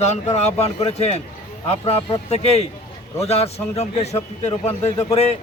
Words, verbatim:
দান করার আহ্বান করেছেন। আপনারা প্রত্যেকেই রোজার সংযমকে শক্তিতে রূপান্তরিত করে